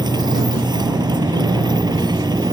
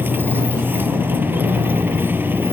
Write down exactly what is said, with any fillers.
(no speech)